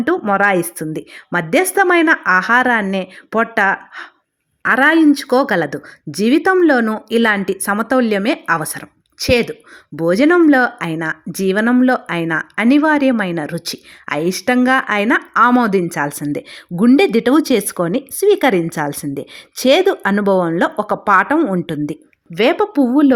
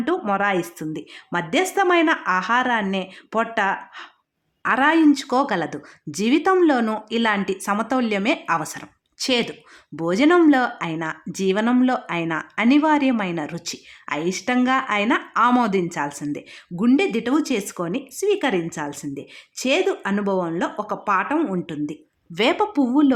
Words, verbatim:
అంటూ మొరాయిస్తుంది. మధ్యస్థమైన ఆహారాన్నే పొట్ట ఆరాయించుకోగలదు. జీవితంలోనూ ఇలాంటి సమతౌల్యమే అవసరం. చేదు భోజనంలో అయినా జీవనంలో అయినా అనివార్యమైన రుచి. అయిష్టంగా అయినా ఆమోదించాల్సిందే. గుండె దిటవు చేసుకొని స్వీకరించాల్సిందే. చేదు అనుభవంలో ఒక పాఠం ఉంటుంది. వేప పువ్వులో